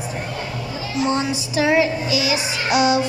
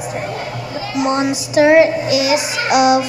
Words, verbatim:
Monster is a